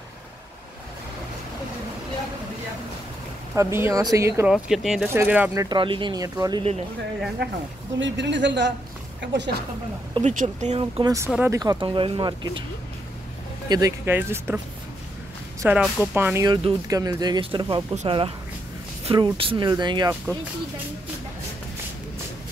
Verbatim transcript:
अभी यहाँ से ये क्रॉस करते हैं, जैसे अगर आपने ट्रॉली लेनी है ट्रॉली ले लें। अभी चलते हैं, आपको मैं सारा दिखाता हूँ गाइस मार्केट। ये देखिए गाइस, इस तरफ सारा आपको पानी और दूध का मिल जाएगा, इस तरफ आपको सारा फ्रूट्स मिल जाएंगे आपको।